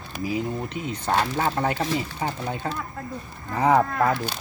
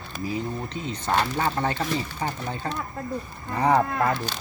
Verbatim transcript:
เมนูที่สามลาบอะไรครับนี่ลาบอะไรครับลาบปลาดุกลาบปลาดุก